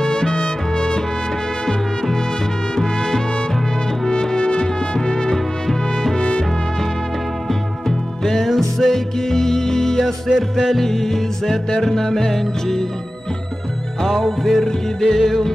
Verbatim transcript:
Pensei que ia ser feliz eternamente ao ver que Deus